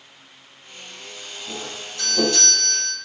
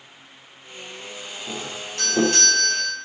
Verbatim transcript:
(no speech)